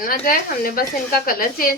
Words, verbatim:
ना जाए, हमने बस इनका कलर चेंज